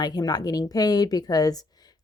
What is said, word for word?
like him not getting paid because